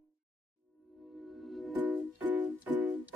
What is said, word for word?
(no speech)